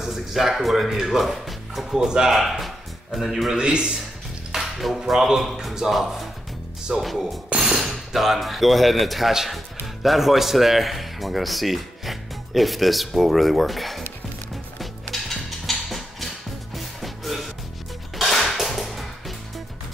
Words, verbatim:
This is exactly what I needed. Look, how cool is that? And then you release, no problem, comes off. So cool. Done. Go ahead and attach that hoist to there. And we're gonna see if this will really work.